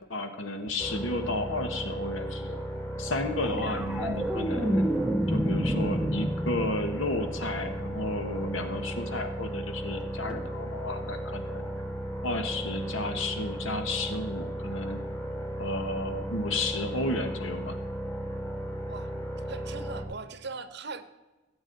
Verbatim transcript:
啊，可能十六到二十位，三个的话，那你可能就比如说一个肉菜，然后两个蔬菜，或者就是加鱼汤的话，那可能二十加十五加十五，可能呃五十欧元左右吧。哇，那真的哇，这真的太